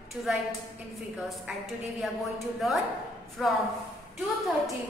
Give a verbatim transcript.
to write in figures, and today we are going to learn from two thirty